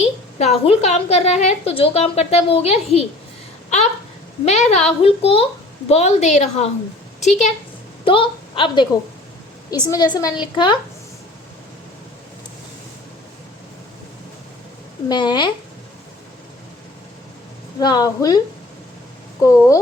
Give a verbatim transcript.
राहुल काम कर रहा है तो जो काम करता है वो हो गया ही। अब मैं राहुल को बॉल दे रहा हूँ, ठीक है। तो अब देखो इसमें जैसे मैंने लिखा मैं राहुल को